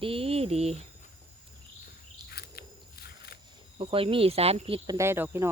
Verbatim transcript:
ดีดีบ่ค่อยมีสารพิษปานใดดอกพี่น้อง